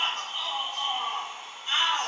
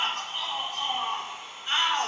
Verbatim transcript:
Ow!